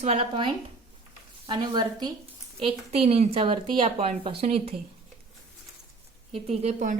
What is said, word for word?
वाला पॉइंट आणि वरती एक तीन इंचावरती या पॉइंट पासून इथे हे तिघे पॉइंट